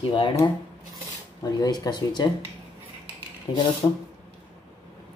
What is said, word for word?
की वायर है और ये इसका स्विच है। ठीक है दोस्तों।